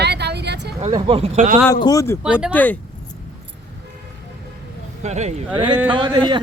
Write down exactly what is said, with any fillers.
આવી રહ્યા છે અલે પણ હા ખુદ પોતે અરે અરે થવા દે યાર